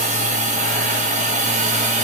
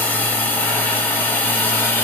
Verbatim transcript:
(no speech)